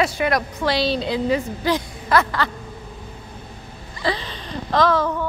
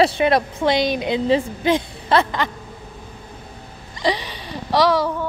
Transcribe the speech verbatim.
I straight up playing in this bit. Oh.